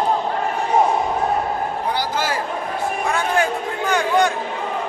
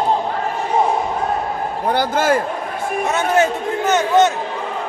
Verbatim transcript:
Ora Andrei! Ora Andrei, tu primeiro, ora!